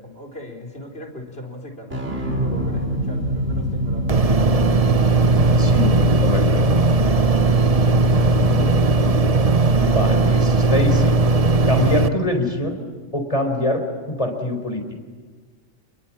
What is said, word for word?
Ok, si no quiero escuchar música, no puedo volver a escuchar, pero al menos tengo la... Sí, correcto. Vale, pues usted dice, cambiar tu religión o cambiar un partido político.